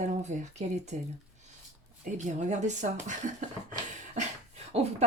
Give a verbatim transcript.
à l'envers, quelle est-elle? Eh bien, regardez ça. On vous parle